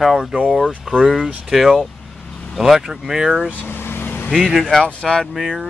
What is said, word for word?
power doors, cruise, tilt, electric mirrors, heated outside mirrors.